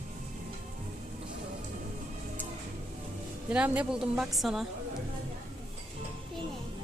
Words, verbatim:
İrem ne buldun bak sana.